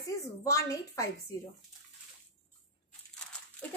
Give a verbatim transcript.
is one eight five zero.